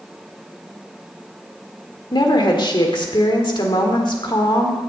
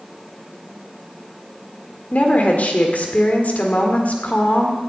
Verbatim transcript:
Never had she experienced a moment's calm